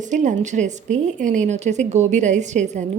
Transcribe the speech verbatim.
Lunch recipe నేను వచ్చేసి gobi rice చేశాను.